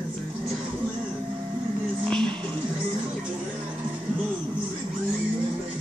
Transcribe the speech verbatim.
Move.